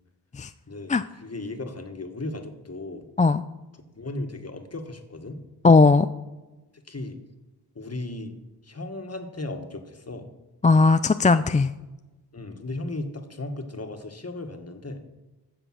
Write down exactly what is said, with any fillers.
근데 그게 이해가 가는 게 우리 가족도 어, 그 부모님이 되게 엄격하셨거든. 어, 특히 우리 형한테 엄격했어. 아, 첫째한테. 음, 근데 형이 딱 중학교 들어가서 시험을 봤는데